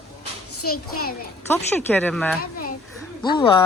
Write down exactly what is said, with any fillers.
Şekeri. Top şekeri mi? Evet. Bu var.